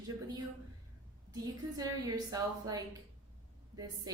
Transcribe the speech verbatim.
with you, do you consider yourself like this safe